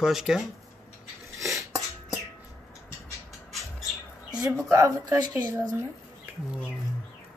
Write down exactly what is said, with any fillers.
Pashka? Зубка, а вы кашка железная?